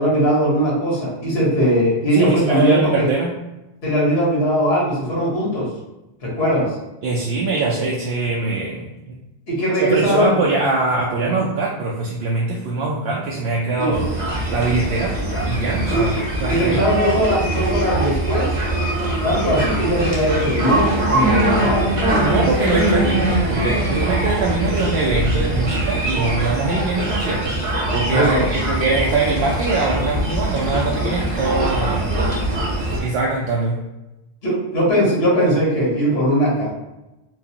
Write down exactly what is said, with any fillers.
ha olvidado alguna cosa y se te, y ella Sí, fue se me olvidó en mi también porque cartera. se le había olvidado algo y se fueron juntos, ¿recuerdas? Eh, sí, me, ella se, se, me- Y que se ofreció a, regresaron, apoyar, a apoyarme a buscar, pero fue simplemente fuimos a buscar que se me había quedado sí, la billetera y ya, o sea, sí, y regresaron básicamente. dos horas, dos horas después, tanto así que ya se había ido. No, porque no entré en ningún discoteca. Yo me quedé también dentro del evento de música y nos quedamos ahí viendo el concierto. Porque, porque estaba en mi casa y grababa una no, no, nada tan pequeña que estaba, y estaba cantando. Yo, yo pensé, yo pensé que ir por una